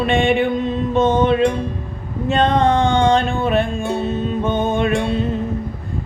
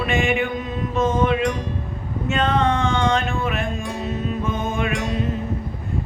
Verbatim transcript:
ഉണരുമ്പോഴും ഞാൻ ഉറങ്ങുമ്പോഴും